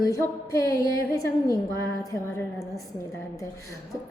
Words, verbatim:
그 협회의 회장님과 대화를 나눴습니다. 근데